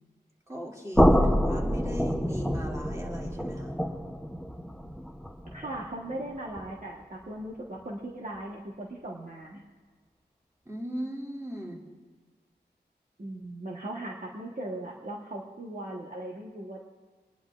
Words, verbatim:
ก็โอเค ก็ถือว่าไม่ได้ดีมาร้ายอะไรใช่ไหมคะ? ค่ะ เขาไม่ได้มาร้าย แต่ตั๊กรู้สึกว่าคนที่ร้ายเนี่ย คือคนที่ส่งมา อืม อืม เหมือนเขาหาตั๊กไม่เจออะ แล้วเขากลัว หรืออะไรไม่รู้อะ